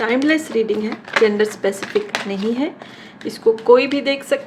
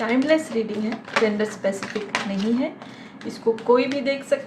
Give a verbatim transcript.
timeless reading है, gender specific नहीं है, इसको कोई भी देख सकता